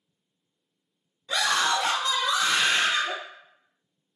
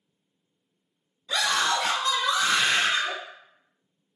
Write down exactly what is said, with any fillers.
(no speech)